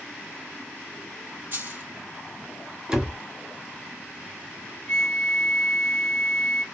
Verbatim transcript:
(no speech)